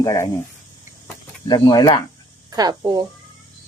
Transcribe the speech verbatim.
ก็ได้นี่หลักหน่วยล่างค่ะปู